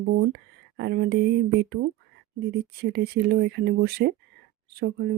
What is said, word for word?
বোন আর আমাদের বেটু দিদির ছেলে ছিল এখানে বসে। সকলে